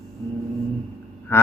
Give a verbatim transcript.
Hmm.